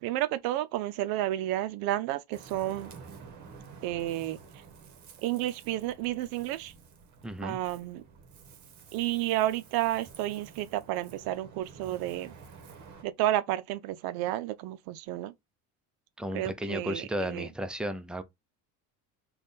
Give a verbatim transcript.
Primero que todo, comencé lo de habilidades blandas, que son eh, English Business, Business English. Ujú. Am, y ahorita estoy inscrita para empezar un curso de, de toda la parte empresarial, de cómo funciona. Como un Creo pequeño cursito de que administración. ah,